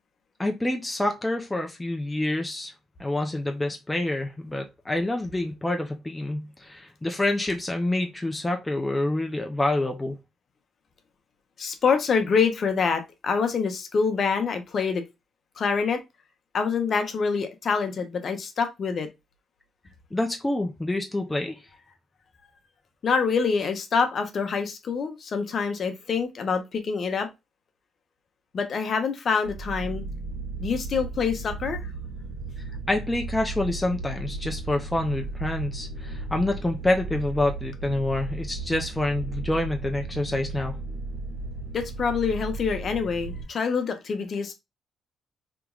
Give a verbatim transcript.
I played soccer for a few years. I wasn't the best player, but I loved being part of a team. The friendships I made through soccer were really valuable. Sports are great for that. I was in the school band, I played the clarinet. I wasn't naturally talented, but I stuck with it. That's cool. Do you still play? Not really, I stopped after high school. Sometimes I think about picking it up, but I haven't found the time. Do you still play soccer? I play casually sometimes, just for fun with friends. I'm not competitive about it anymore. It's just for enjoyment and exercise now. That's probably healthier anyway. Childhood activities